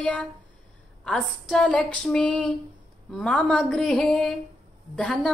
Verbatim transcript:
अष्टलक्ष्मी मम गृहे धन